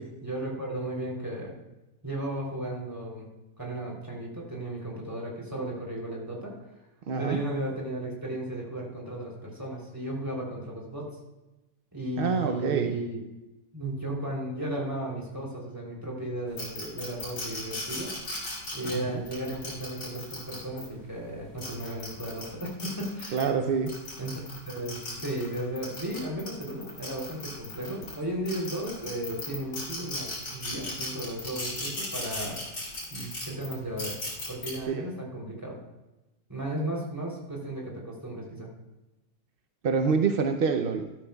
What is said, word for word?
Yo recuerdo muy bien que llevaba jugando, cuando era changuito, tenía mi computadora que solo le corría igual el Dota, pero yo no Ajá. había tenido la experiencia de jugar contra otras personas y yo jugaba contra los bots. Ah, ok. Y yo, cuando yo le armaba mis cosas, o sea, mi propia idea de lo que era rock y divertido, y era llegar a enfrentarme con otras personas y que no se me hagan el suelo. Claro, sí. Entonces, sí, desde, sí, al menos el uno era bastante complejo. Hoy en día el dos eh, tiene muchísimas implicaciones sobre todo esto para que sea más llevadero, porque ya, ya no es Sí. tan complicado. Más, más, más cuestión de que te acostumbres, quizá. Pero es muy diferente del LOL.